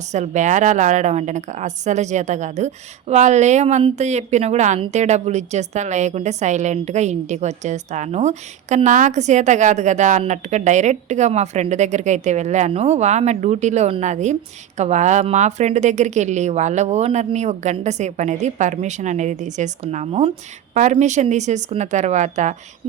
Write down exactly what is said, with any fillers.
అస్సలు బేరాలు ఆడడం అంటే నాకు అస్సలు చేత కాదు. వాళ్ళు ఏమంత చెప్పినా కూడా అంతే డబ్బులు ఇచ్చేస్తా, లేకుంటే సైలెంట్గా ఇంటికి వచ్చేస్తాను. కానీ నాకు చేత కాదు కదా అన్నట్టుగా డైరెక్ట్గా మా ఫ్రెండ్ దగ్గరికి అయితే వెళ్ళాను. ఆమె డ్యూటీలో ఉన్నది. ఇంకా వా మా ఫ్రెండ్ దగ్గరికి వెళ్ళి వాళ్ళ ఓనర్ని ఒక గంట సేపు అనేది పర్మిషన్ అనేది తీసేసుకున్నాము. పర్మిషన్ తీసేసుకున్న తర్వాత